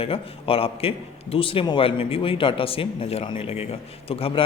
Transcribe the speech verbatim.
और आपके दूसरे मोबाइल में भी वही डाटा सेम नज़र आने लगेगा। तो घबरा